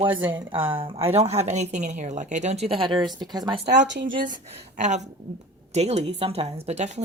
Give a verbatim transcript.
wasn't, um, I don't have anything in here. Like I don't do the headers because my style changes uh, daily sometimes, but definitely